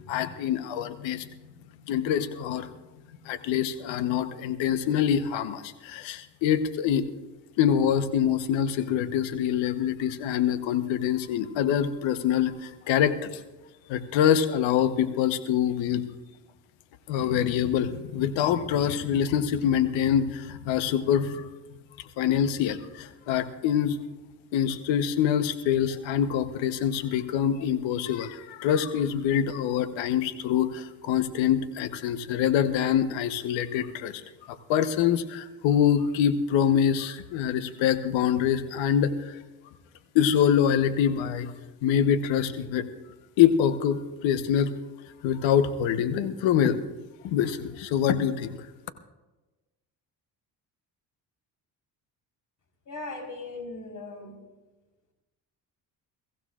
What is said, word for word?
act in our best interest or at least uh, not intentionally harm us. It uh, involves emotional securities, reliabilities, and confidence in other personal characters. Uh, trust allows people to be uh, variable. Without trust, relationship maintain uh, super financial. Uh, in, institutions fails and corporations become impossible. Trust is built over time through constant actions rather than isolated trust. A persons who keep promise, uh, respect boundaries, and show loyalty by may be trust even if occupational without holding the information. So what do you think? Yeah, I mean, um